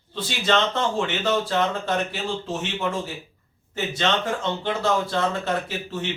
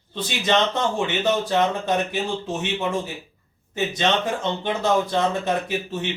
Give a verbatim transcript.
ਤੁਸੀਂ ਜਾਂ ਤਾਂ ਹੋੜੇ ਦਾ ਉਚਾਰਨ ਕਰਕੇ ਉਹਨੂੰ ਤੋਹੀ ਪੜੋਗੇ ਤੇ ਜਾਂ ਫਿਰ ਔਂਕੜ ਦਾ ਉਚਾਰਨ ਕਰਕੇ ਤੁਹੀ